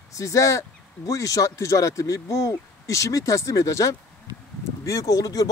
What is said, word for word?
size bu iş ticaretimi, bu işimi teslim edeceğim. Büyük oğlu diyor